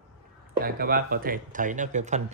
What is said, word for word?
Đây, các bác có thể thấy là cái phần